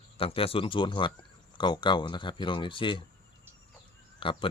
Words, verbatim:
ตั้งแต่ศูนย์ศูนย์หอดเก่าๆนะครับพี่น้องเอฟซีครับ